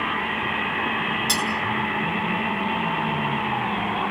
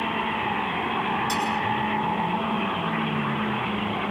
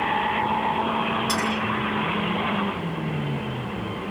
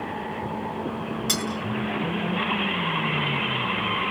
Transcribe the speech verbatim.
(no speech)